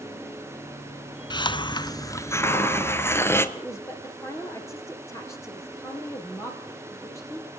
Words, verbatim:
Yes, but the final artistic touch to this calming remarkable, the key